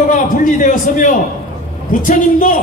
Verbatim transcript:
분리되었으며 부처님도